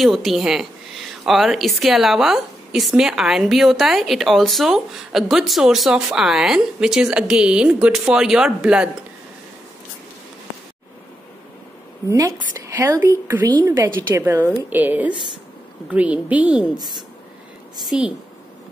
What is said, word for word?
होती हैं। और इसके अलावा इसमें आयरन भी होता है। It also a good source of iron which is again good for your blood. Next healthy green vegetable is green beans. See,